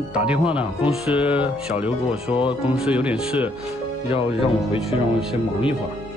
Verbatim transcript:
打电话呢，公司小刘跟我说公司有点事，要让我回去，让我先忙一会儿。